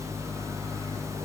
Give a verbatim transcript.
(no speech)